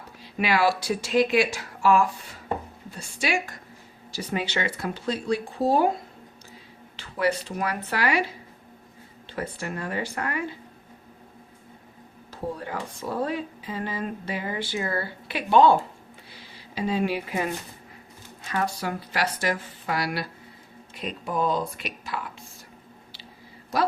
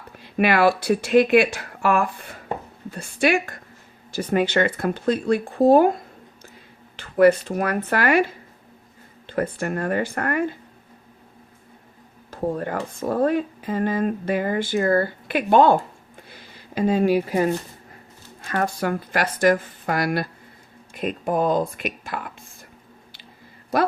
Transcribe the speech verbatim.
Now to take it off the stick, just make sure it's completely cool. Twist one side, twist another side, pull it out slowly, and then there's your cake ball. And then you can have some festive, fun cake balls, cake pops.